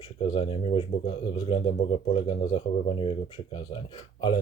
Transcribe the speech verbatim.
przykazania. Miłość Boga, względem Boga polega na zachowywaniu Jego przykazań. Ale